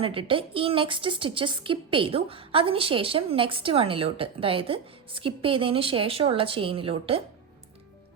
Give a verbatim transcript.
ഇട്ടിട്ട് ഈ next stitch skip ചെയ്തു. അതിനുശേഷം നെക്സ്റ്റ് വണ്ണിലോട്ട്, അതായത് സ്കിപ്പ് ചെയ്തതിന് ശേഷമുള്ള ചെയിനിലോട്ട്